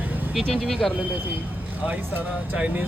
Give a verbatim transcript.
Kitchen 'ਚ ਵੀ ਕਰ ਲੈਂਦੇ ਸੀ। ਆਹੀ ਸਾਰਾ ਚਾਈਨੀਜ਼